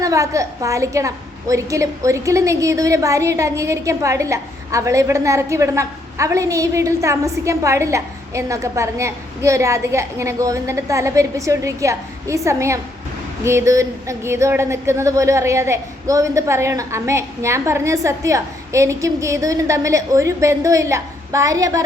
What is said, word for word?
വാക്ക് പാലിക്കണം. ഒരിക്കലും ഒരിക്കലും നീ ഗീതുവിനെ ഭാര്യയായിട്ട് അംഗീകരിക്കാൻ പാടില്ല. അവളെ ഇവിടെ നിന്ന് ഇറക്കി വിടണം. അവളിനി ഈ വീട്ടിൽ താമസിക്കാൻ പാടില്ല എന്നൊക്കെ പറഞ്ഞ് രാധിക ഇങ്ങനെ ഗോവിന്ദൻ്റെ തല പെരുപ്പിച്ചുകൊണ്ടിരിക്കുക. ഈ സമയം ഗീതു ഗീതു അവിടെ നിൽക്കുന്നത് പോലും അറിയാതെ ഗോവിന്ദ് പറയണം, അമ്മേ ഞാൻ പറഞ്ഞത് സത്യമാണ്. എനിക്കും ഗീതുവിനും തമ്മിൽ ഒരു ബന്ധവുമില്ല. ഭാര്യ